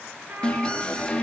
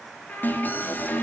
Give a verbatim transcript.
(no speech)